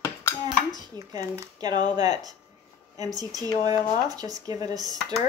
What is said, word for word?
And you can get all that M C T oil off. Just give it a stir.